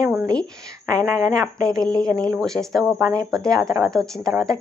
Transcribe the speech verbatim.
ఉంది. అయినా కానీ అప్పుడే వెళ్ళి ఇక నీళ్ళు పోసేస్తే ఓ పని అయిపోద్ది. ఆ తర్వాత వచ్చిన తర్వాత